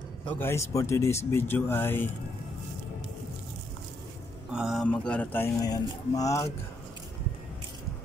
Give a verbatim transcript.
So guys, for today's video ay uh, mag-ano tayo ngayon, mag